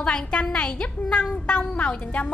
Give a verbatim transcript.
Vàng chanh này giúp nâng tông màu dành cho